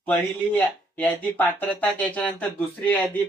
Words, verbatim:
पहिली यादी पात्रता, त्याच्यानंतर दुसरी यादी